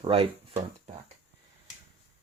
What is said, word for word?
right, front, back.